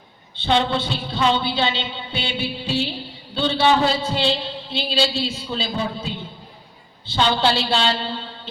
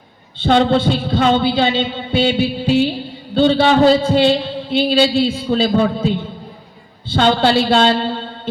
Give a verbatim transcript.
সর্বশিক্ষা অভিযানে পেয়ে বৃত্তি, দুর্গা হয়েছে ইংরেজি স্কুলে ভর্তি। সাঁওতালি গান